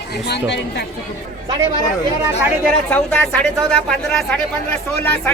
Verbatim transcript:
साडे बारा तेरा साडे तेरा चौदा साडे चौदा पंधरा साडे पंधरा सोळा